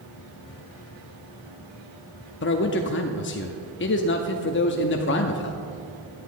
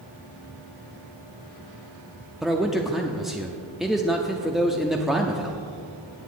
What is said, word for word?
But our winter climate, monsieur, it is not fit for those in the prime of health.